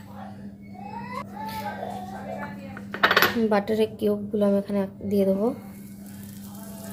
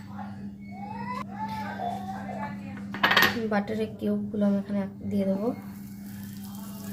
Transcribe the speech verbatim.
বাটারের কিউবগুলো আমি এখানে দিয়ে দেবো।